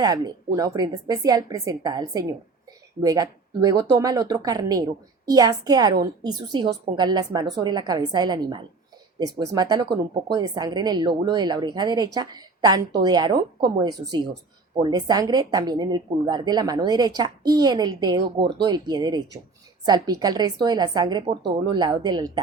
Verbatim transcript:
una ofrenda especial presentada al Señor. Luego, luego toma el otro carnero y haz que Aarón y sus hijos pongan las manos sobre la cabeza del animal. Después mátalo con un poco de sangre en el lóbulo de la oreja derecha, tanto de Aarón como de sus hijos. Ponle sangre también en el pulgar de la mano derecha y en el dedo gordo del pie derecho. Salpica el resto de la sangre por todos los lados del altar.